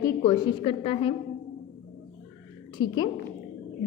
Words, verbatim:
की कोशिश करता है। ठीक है,